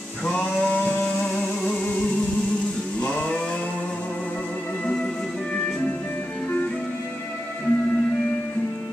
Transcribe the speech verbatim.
called love.